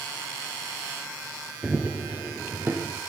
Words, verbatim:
(no speech)